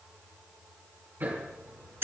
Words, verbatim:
(no speech)